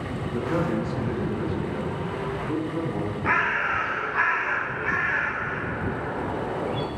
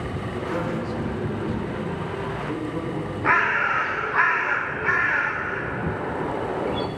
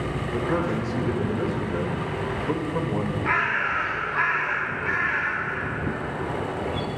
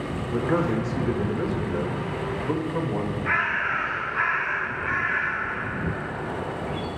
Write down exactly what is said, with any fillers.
The comments in the investigator put from one.